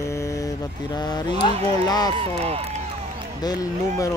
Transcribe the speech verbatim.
Va a tirar y golazo del número